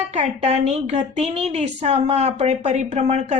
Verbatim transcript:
કાંટાની ગતિની દિશામાં આપણે પરિભ્રમણ